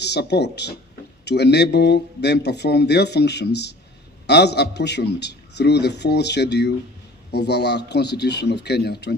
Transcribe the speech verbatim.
support to enable them perform their functions as apportioned through the fourth schedule of our Constitution of Kenya.